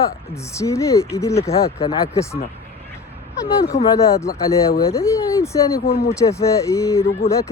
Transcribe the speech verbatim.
دزتي يدير لك هكا انعكسنا. اما لكم على هاد القلاوي هذا، يعني الانسان يكون متفائل ويقول هكا